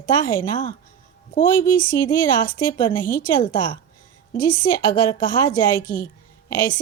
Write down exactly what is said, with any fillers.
कहता है ना, कोई भी सीधे रास्ते पर नहीं चलता, जिससे अगर कहा जाए कि ऐसे